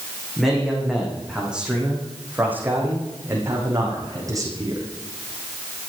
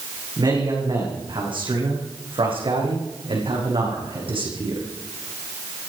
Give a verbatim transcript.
Many young men, Palestrina, Frascati, and Pampinara, had disappeared.